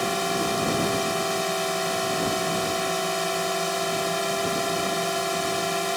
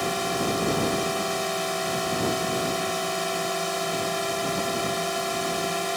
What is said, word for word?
(no speech)